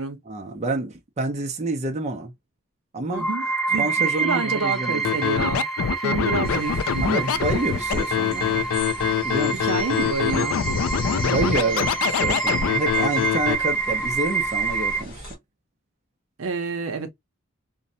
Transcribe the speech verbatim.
Ha, ben ben dizisini izledim onu. Hı Ama hı. son Dizisi sezonunu bence daha izlemedim. kaliteli ya. Filmi biraz zayıf Ama filmi. bayıyor bir süre sonra. Biliyor musun? Hikaye mi böyle ya? Bayıyor evet bir süre sonra. Hep aynı bir tane kadın. Ya izledin mi sen ona göre konuşacağım. Ee, evet.